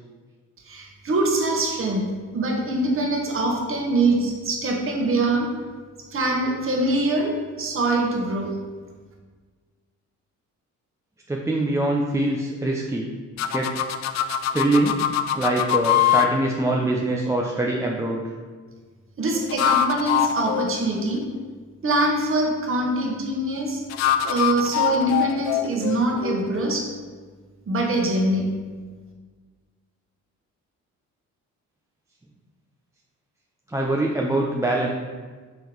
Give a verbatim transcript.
Roots have strength, but independence often needs stepping beyond fam- familiar soil to grow. Stepping beyond feels risky, yet thrilling, like uh, starting a small business or studying abroad. Risk accompanies opportunity. Plan for continuous, uh, so independence is not a burst but a journey. I worry about balance.